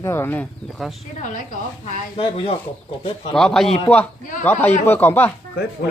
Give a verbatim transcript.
đó nè cái đó lấy cỏ phải đây bây giờ cỏ cỏ phép có phải gì pua có phải gì pua còn pa